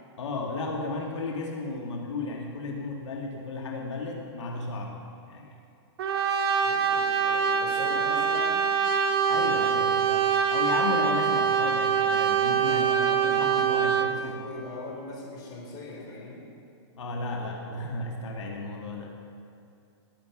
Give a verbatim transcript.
اه لا، وكمان كل جسمه مبلول، يعني كل هدومه اتبلت وكل حاجه اتبلت ما عدا شعره يعني. بس بس هو كان اصلا. ايوه ايوه بالظبط، او يا عم لو ماشي مع اصحابه عادي مش لازم، ممكن يعني مثلا لو انت رايح مع اصحابه عادي تلبس اه كده. يبقى هو اللي ماسك الشمسية، فاهمني؟ اه لا لا لا استبعد الموضوع ده.